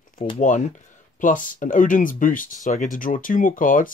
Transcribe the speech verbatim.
for one, plus an Odin's Boost. So I get to draw two more cards